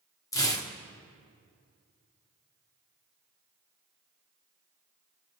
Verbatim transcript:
(no speech)